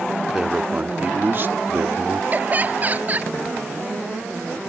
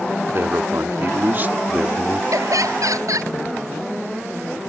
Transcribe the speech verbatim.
Caravan is removed.